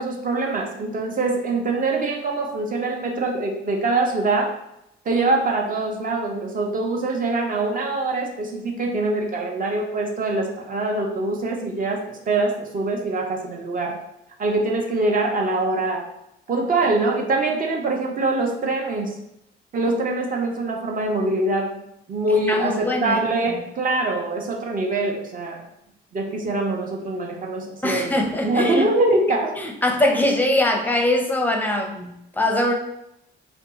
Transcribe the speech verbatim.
esos problemas. Entonces, entender bien cómo funciona el metro de, de cada ciudad te lleva para todos lados. Los autobuses llegan a una hora específica y tienen el calendario puesto en las paradas de autobuses y llegas, te esperas, te subes y bajas en el lugar al que tienes que llegar a la hora puntual, ¿no? Y también tienen, por ejemplo, los trenes, que los trenes también son una forma de movilidad muy aceptable. Claro, es otro nivel, o sea, ya quisiéramos nosotros manejarnos así. Hasta que llegue acá eso van a pasar